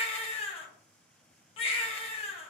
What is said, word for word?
(no speech)